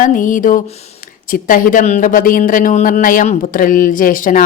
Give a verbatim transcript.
നീതു. ചിത്തഹിതം നൃപതീന്ദ്രനു നിർണയം പുത്രൽ ജ്യേഷ്ഠനാ